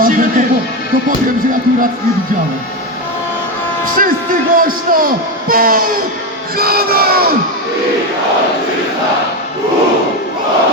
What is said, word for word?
To, to powiem, że akurat nie widziałem. Wszyscy głośno! Bóg! Honor!